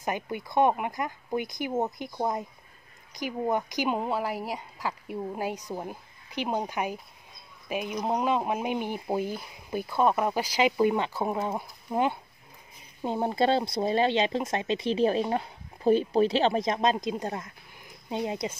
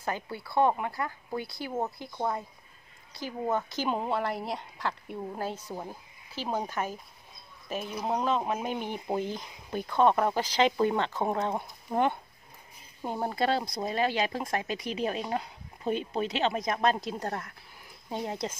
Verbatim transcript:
ใส่ปุ๋ยคอกนะคะปุ๋ยขี้วัวขี้ควายขี้วัวขี้หมูอะไรเงี้ยผักอยู่ในสวนที่เมืองไทยแต่อยู่เมืองนอกมันไม่มีปุ๋ยปุ๋ยคอกเราก็ใช้ปุ๋ยหมักของเราเนาะนี่มันก็เริ่มสวยแล้วยายเพิ่งใส่ไปทีเดียวเองเนาะปุ๋ยปุ๋ยที่เอามาจากบ้านจินตราเนี่ยยายจะ